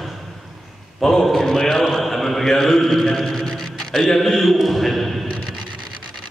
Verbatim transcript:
baloodkii magaalada ama magaalooyinka ayaa miyi u baxay